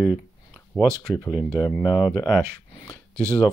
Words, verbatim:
was crippling them. Now the ash. This is of